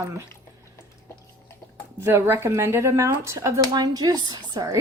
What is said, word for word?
um, the recommended amount of the lime juice. Sorry.